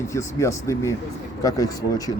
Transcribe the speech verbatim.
с местными, как их сполучили.